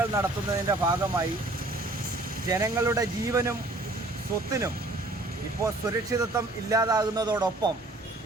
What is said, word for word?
നടത്തുന്നതിൻ്റെ ഭാഗമായി ജനങ്ങളുടെ ജീവനും സ്വത്തിനും ഇപ്പോൾ സുരക്ഷിതത്വം ഇല്ലാതാകുന്നതോടൊപ്പം